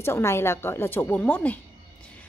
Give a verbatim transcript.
chậu này là gọi là chậu bốn mốt này.